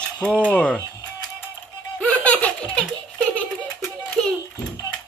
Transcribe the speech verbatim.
four.